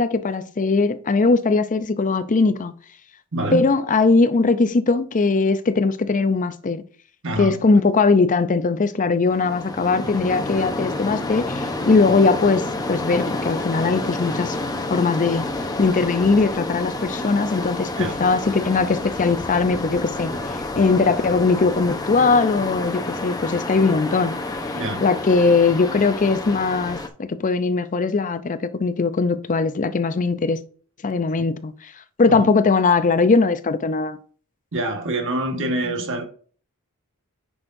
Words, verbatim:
que para ser, a mí me gustaría ser psicóloga clínica, vale. Pero hay un requisito que es que tenemos que tener un máster, Ajá. que es como un poco habilitante. Entonces, claro, yo nada más acabar tendría que hacer este máster y luego ya pues, pues ver, porque al final hay pues muchas formas de, de intervenir y de tratar a las personas, entonces quizás sí que tenga que especializarme, pues yo qué sé, en terapia cognitivo-conductual o yo qué sé, pues es que hay un montón. La que yo creo que es más, la que puede venir mejor es la terapia cognitivo-conductual, es la que más me interesa de momento. Pero tampoco tengo nada claro, yo no descarto nada. Ya, porque no tiene, o sea,